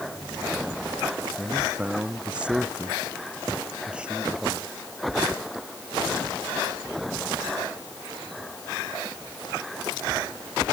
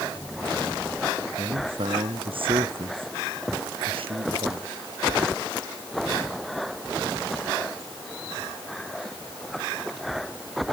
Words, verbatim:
found the surface of the pond.